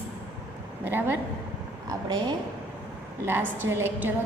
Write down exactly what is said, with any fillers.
બરાબર. આપણે લાસ્ટ જે લેક્ચર